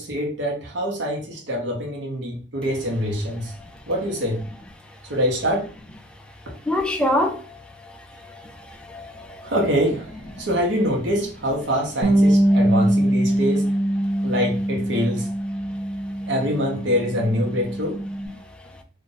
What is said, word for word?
said that how science is developing in Indi- today's generations. What do you say? Should I start? Yeah, sure. Okay. So have you noticed how fast science is advancing these days? Like it feels every month there is a new breakthrough.